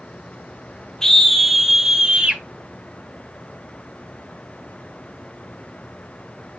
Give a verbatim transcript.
(no speech)